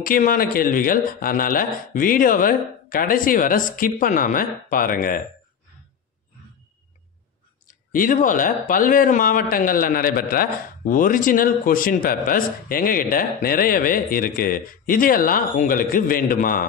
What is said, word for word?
முக்கியமான கேள்விகள். அதனால வீடியோவை கடைசி வரை ஸ்கிப் பண்ணாம பாருங்க. இதுபோல பல்வேறு மாவட்டங்களில் நடைபெற்ற ஒரிஜினல் கொஷின் பேப்பர்ஸ் எங்ககிட்ட நிறையவே இருக்கு. இது எல்லாம் உங்களுக்கு வேண்டுமா?